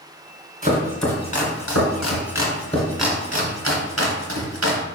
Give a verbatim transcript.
(no speech)